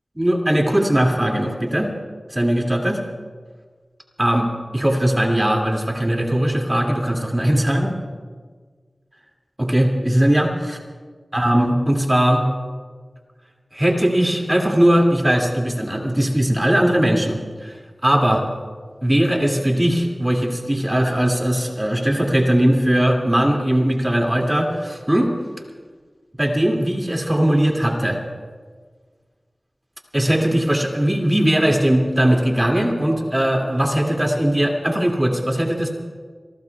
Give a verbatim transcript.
Nur eine kurze Nachfrage noch, bitte. Sei mir gestattet. Ähm, ich hoffe, das war ein Ja, weil das war keine rhetorische Frage. Du kannst auch Nein sagen. Okay, ist es ein Ja? Ähm, und zwar hätte ich einfach nur, ich weiß, du bist ein, wir sind alle andere Menschen, aber wäre es für dich, wo ich jetzt dich als, als, als Stellvertreter nehme für Mann im mittleren Alter, hm, bei dem, wie ich es formuliert hatte, es hätte dich wahrscheinlich, wie, wie wäre es dem damit gegangen und äh, was hätte das in dir, einfach in kurz, was hätte das